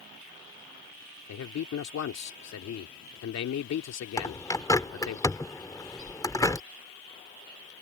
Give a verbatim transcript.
"They have beaten us once," said he, "and they may beat us again. But they...